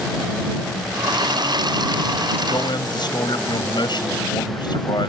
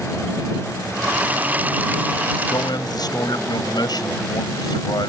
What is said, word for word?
Go in with the story of your mission if you want to survive.